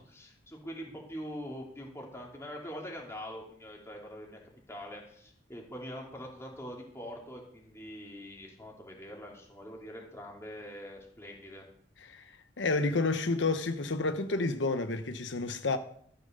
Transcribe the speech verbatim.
su quelli un po' più, più importanti, ma era la prima volta che andavo, quindi ho detto, "Eh, vado alla mia capitale." E poi mi hanno parlato tanto di Porto e quindi sono andato a vederla, insomma, devo dire entrambe splendide. Eh, ho riconosciuto sì- soprattutto Lisbona perché ci sono stato